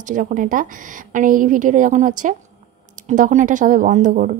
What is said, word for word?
যখন এটা মানে এই ভিডিওটা যখন হচ্ছে তখন এটা সবে বন্ধ করবে।